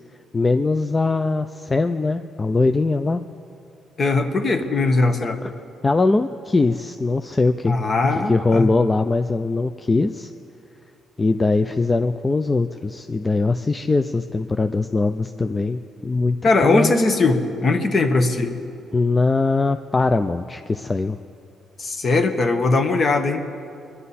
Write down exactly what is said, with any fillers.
Menos a Sam, né? A loirinha lá. É, por que menos ela será? Ela não quis, não sei o que, que, que Ah, tá. rolou lá, mas ela não quis. E daí fizeram com os outros. E daí eu assisti essas temporadas novas também. Muito Cara, onde você boa. assistiu? Onde que tem pra assistir? Na Paramount que saiu. Sério, cara, eu vou dar uma olhada, hein?